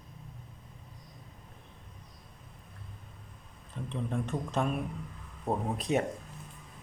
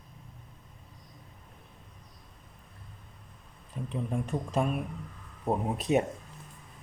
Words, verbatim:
ทั้งจนทั้งทุกข์ทั้งปวดหัวเครียด